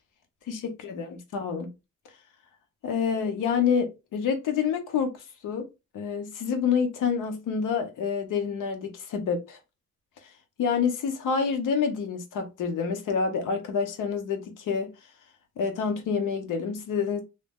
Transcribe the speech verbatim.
Teşekkür ederim, sağ olun. Eee, yani, reddedilme korkusu, eee, sizi buna iten aslında, eee, derinlerdeki sebep. Yani, siz hayır demediğiniz takdirde mesela bir arkadaşlarınız dedi ki, eee, "Tantuni yemeğe gidelim." Siz de dediniz